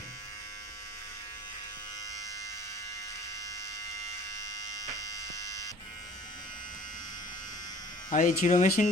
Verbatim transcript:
আর এই zero machine